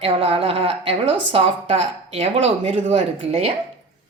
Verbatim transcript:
எவ்வளோ அழகாக, எவ்வளோ சாஃப்டாக, எவ்வளோ மிருதுவாக இருக்கு இல்லையா?